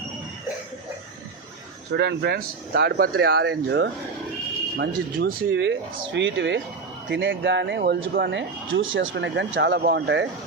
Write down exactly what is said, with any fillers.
చూడండి friends, Tadipatri orange మంచి జ్యూసీవి, స్వీట్వి, తినే కానీ ఒలుచుకొని జ్యూస్ చేసుకునే కానీ చాలా బాగుంటాయి.